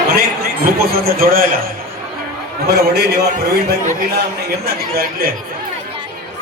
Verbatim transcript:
અનેક લોકો સાથે જોડાયેલા અમારા વડીલ એવા પ્રવીણભાઈ ચોટીલા અને એમના દીકરા એટલે